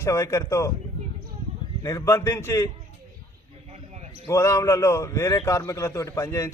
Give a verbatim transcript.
వైఖరితో నిర్బంధించి గోదాములలో వేరే కార్మికులతోటి పనిచేయించి